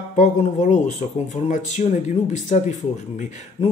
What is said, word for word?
poco nuvoloso con formazione di nubi stratiformi,